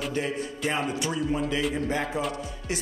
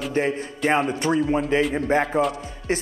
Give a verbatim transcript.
a day, down to three one day, then back up. It's